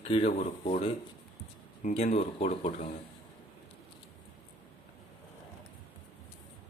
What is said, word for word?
கீழே ஒரு கோடு, இங்கேருந்து ஒரு கோடு போட்டுருங்க.